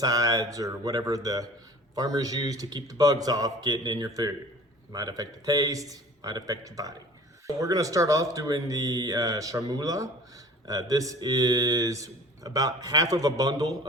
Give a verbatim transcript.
pesticides or whatever the farmers use to keep the bugs off getting in your food. Might affect the taste, might affect the body. So we're gonna start off doing the uh, chermoula. Uh, this is about half of a bundle